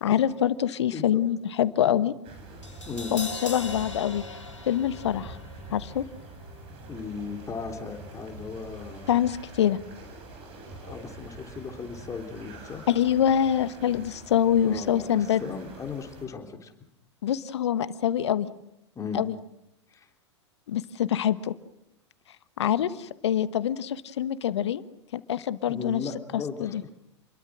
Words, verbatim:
عارف برضه في فيلم باحبه أوي، إمم. هُم شبه بعض أوي، فيلم الفرح، عارفه؟ إمم، بتاع س بتاع اللي هو بتاع ناس كتيرة. آه، بس مشهور فيه اللي هو خالد الصاوي تقريبًا صح؟ أيوه، خالد الصاوي آه، وسوسن بس بدر. أنا ما شُفتوش على فكرة. بُص، هو مأساوي أوي، أوي، إمم. بس باحبه. عارف آآ طَب أنت شُفت فيلم كباريه؟ كان آخد برضه نفس لأ، الcast برضه دي.